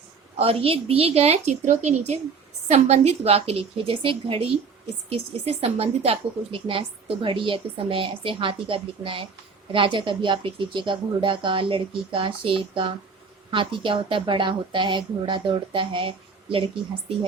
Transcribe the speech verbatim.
और ये दिए गए चित्रों के नीचे संबंधित वाक्य लिखिए। जैसे घड़ी, इसके इससे संबंधित आपको कुछ लिखना है, तो घड़ी है तो समय, ऐसे हाथी का भी लिखना है, राजा का भी आप लिख लीजिएगा, घोड़ा का, लड़की का, शेर का। हाथी क्या होता है, बड़ा होता है, घोड़ा दौड़ता है, लड़की हंसती है।